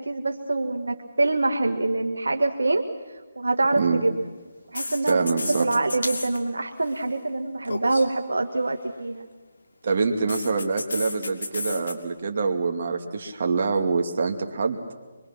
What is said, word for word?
تركيز بس وإنك تلمح ال ال الحاجة فين وهتعرف إمم. تجيبها، باحس إنها فعلًا بتفصل صح. العقل جدًا ومن أحسن الحاجات اللي أنا باحبها وأحب أقضّي وقت فيها. طب أنتِ مثلًا لعبتِ لعبة زي دي كده قبل كده وما عرفتيش حلّها واستعنتِ بحد؟